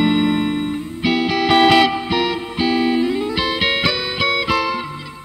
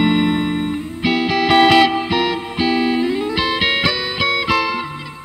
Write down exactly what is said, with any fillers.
(no speech)